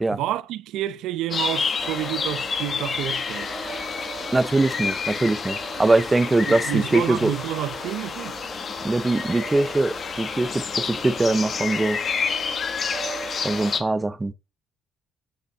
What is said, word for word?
Ja. War die Kirche jemals so, wie du das dir da vorstellst? Natürlich nicht, natürlich nicht. Aber ich denke, dass die Kirche so... Ja, die, die Kirche, die Kirche profitiert ja immer von so, von so ein paar Sachen.